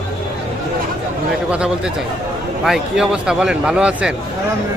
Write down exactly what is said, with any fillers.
আমরা একটু কথা বলতে চাই। ভাই কি অবস্থা বলেন, ভালো আছেন?